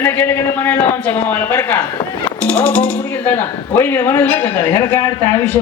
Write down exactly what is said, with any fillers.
गेले गेले म्हणायला आमच्या भावाला बरं का. हो भाऊ कुठे गेला दादा वहिनी म्हणायला बरं का दादा ह्याला काय अर्थ आयुष्य